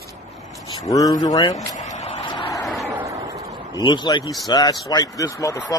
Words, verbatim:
Swerved around. Looks like he sideswiped this motherfucker.